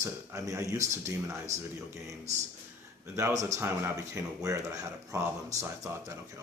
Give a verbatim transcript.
to, I mean, I used to demonize video games. And that was a time when I became aware that I had a problem, so I thought that, okay,